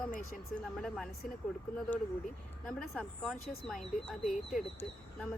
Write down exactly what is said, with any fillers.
informations നമ്മുടെ മനസ്സിന് കൊടുക്കുന്നതോടുകൂടി നമ്മുടെ സബ് കോൺഷ്യസ് മൈൻഡ് അത് ഏറ്റെടുത്ത് നമ്മൾ